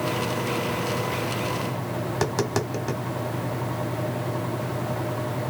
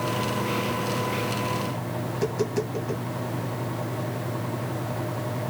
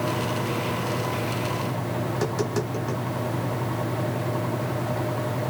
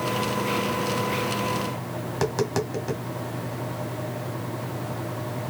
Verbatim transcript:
(no speech)